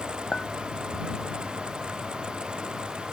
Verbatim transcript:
(no speech)